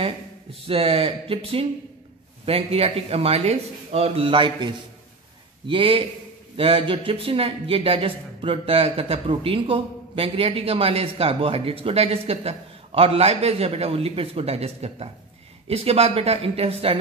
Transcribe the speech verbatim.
Trypsin, pancreatic amylase और lipase. ये जो ट्रिप्सिन है ये डाइजेस्ट करता है प्रोटीन को, पैंक्रियाटिक एमाइलेज कार्बोहाइड्रेट्स को डाइजेस्ट करता है और लाइपेज है बेटा वो लिपिड्स को डाइजेस्ट करता है। इसके बाद बेटा इंटेस्टाइनल